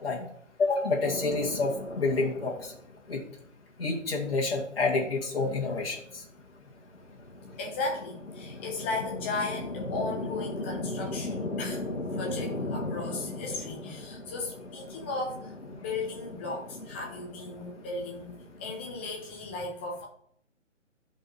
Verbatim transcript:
line, but a series of building blocks with each generation adding its own innovations. Exactly. It's like a giant ongoing construction project across history. So, speaking of building blocks, have you been building anything lately, like for